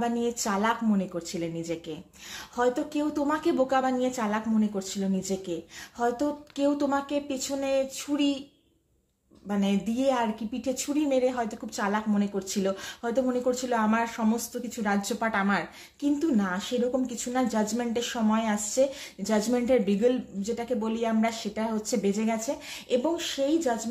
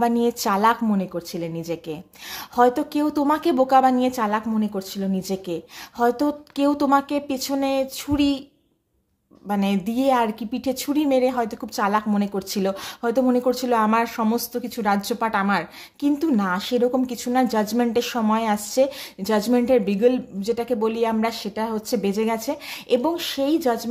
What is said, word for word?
বানিয়ে চালাক মনে করছিলে নিজেকে, হয়তো কেউ তোমাকে বোকা বানিয়ে চালাক মনে করছিল নিজেকে, হয়তো কেউ তোমাকে পেছনে ছুরি মানে দিয়ে আর কি পিঠে ছুরি মেরে হয়তো খুব চালাক মনে করছিল, হয়তো মনে করছিল আমার সমস্ত কিছু রাজ্যপাট আমার, কিন্তু না, সেরকম কিছু না। জাজমেন্টের সময় আসছে, জাজমেন্টের বিগল যেটাকে বলি আমরা সেটা হচ্ছে বেজে গেছে, এবং সেই জাজমেন্ট